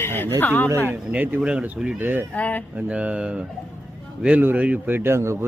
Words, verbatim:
நேற்று கூட நேற்று கூட என்கிட்ட சொல்லிட்டு அந்த வேலூர் வரைக்கும் போயிட்டு அங்கே போய்